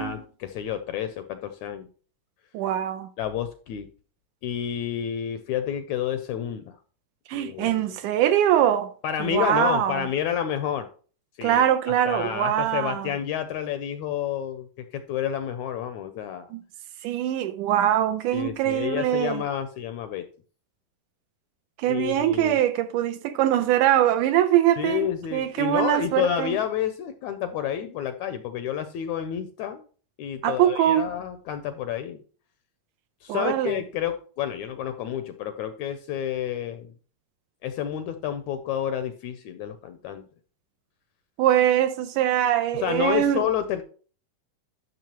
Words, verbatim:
qué sé yo, trece o catorce años. Wow. La Voz Kids. Y fíjate que quedó de segunda. ¿En serio? Para mí wow. ganó, para mí era la mejor. Sí, claro, claro. Hasta, wow. hasta Sebastián Yatra le dijo que, que tú eres la mejor, vamos. O sea, sí, wow, qué sí, increíble. Sí, ella se llama, se llama Betty. Qué y, bien que, que pudiste conocer a... Mira, fíjate, sí, sí. qué, qué buena no, suerte. Y todavía a veces canta por ahí, por la calle, porque yo la sigo en Insta y todavía ¿A poco? canta por ahí. ¿Sabes Órale. que creo, bueno, yo no conozco mucho, pero creo que ese, ese mundo está un poco ahora difícil de los cantantes. Pues, o sea... O sea, no es solo... Te,